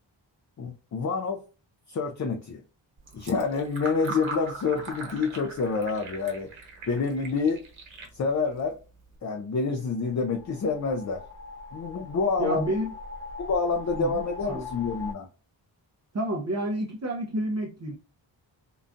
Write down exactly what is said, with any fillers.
One of certainty. Yani menajerler certainty'yi çok sever abi yani. Belirliliği severler. Yani belirsizliği demek ki sevmezler. Bu, bu, Ya bağlam, benim bu bağlamda devam eder misin yorumuna? tamam yani iki tane kelime ekleyeyim.